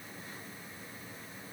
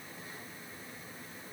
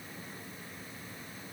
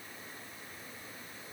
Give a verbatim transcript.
(no speech)